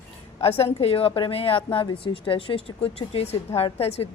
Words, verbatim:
असंख्य योग प्रमेयात्मा विशिष्ट सृष्टि कुछ सिद्धार्थ सिद्ध